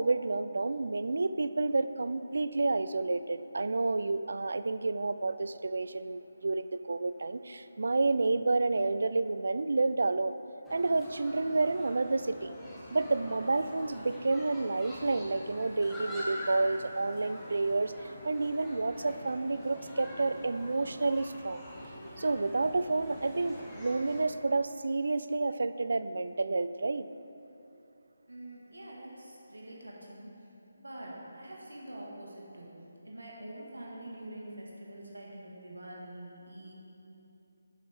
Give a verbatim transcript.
COVID lockdown, many people were completely isolated. I know you, uh, I think you know about the situation during the COVID time. My neighbor, an elderly woman, lived alone, and her children were in another city. But the mobile phones became a lifeline, like you know, daily video calls, online prayers, and even WhatsApp family groups kept her emotionally strong. So without a phone, I think loneliness could have seriously affected her mental health, right? Mm, yeah, that's really concerning. But I have seen the opposite too. In my own family during festivals like, you know, Diwali, Eid,